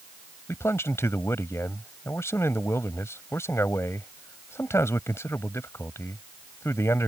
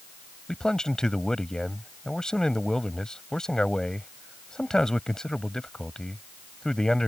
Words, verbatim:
We plunged into the wood again, and were soon in the wilderness, forcing our way, sometimes with considerable difficulty, through the under